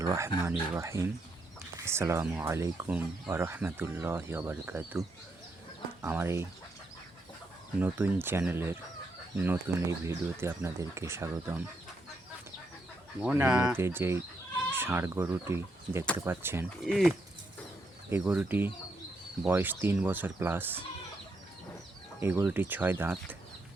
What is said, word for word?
রহমানির রহিম। আসসালামু আলাইকুম ওয়া রাহমাতুল্লাহি ওয়া বারাকাতুহু। আমার এই নতুন চ্যানেলের নতুন এই ভিডিওতে আপনাদেরকে স্বাগতম। ভিডিওতে যেই ষাঁড় গরুটি দেখতে পাচ্ছেন, এই গরুটি বয়স তিন বছর প্লাস। এই গরুটি ছয় দাঁত।